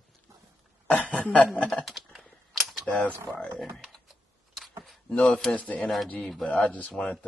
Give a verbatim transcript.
That's fire. No offense to N R G, but I just wanted to